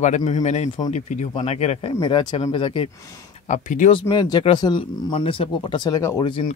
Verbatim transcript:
बारे में भी मैंने इन्फॉर्मेटिव वीडियो बना के रखा है। मेरा चैनल पे जाके आप वीडियोस में जैक रसेल मानने से आपको पता चलेगा ओरिजिन